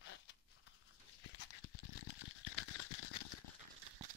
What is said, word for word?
(no speech)